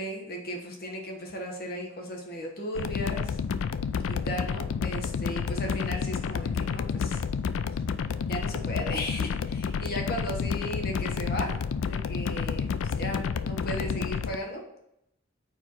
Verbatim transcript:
de que pues tiene que empezar a hacer ahí cosas medio turbias y tal, ¿no? Este, y pues al final sí es como de que no, pues ya no se puede. Y ya cuando sí de que se va, de que pues ya no puede seguir pagando,